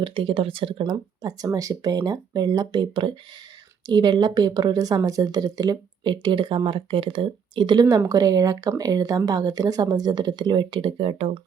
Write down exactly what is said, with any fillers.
വൃത്തിക്ക് തുടച്ചെടുക്കണം. പച്ചമഷിപ്പേന, വെള്ള പേപ്പർ, ഈ വെള്ള പേപ്പർ ഒരു സമചതുരത്തിൽ വെട്ടിയെടുക്കാൻ മറക്കരുത്. ഇതിലും നമുക്കൊരു ഏഴക്കം എഴുതാൻ പാകത്തിന് സമചതുരത്തിൽ വെട്ടിയെടുക്കുക കേട്ടോ.